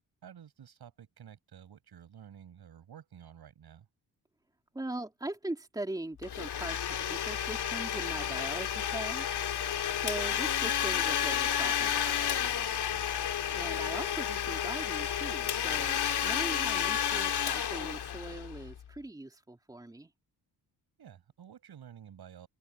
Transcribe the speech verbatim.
How does this topic connect to what you're learning or working on right now? Well, I've been studying different parts of ecosystems in my biology class, so this fits in with what we're talking about right now. And I also do some gardening too, so knowing how nutrient cycling in soil is pretty useful for me. Yeah, uh, what you're learning in biology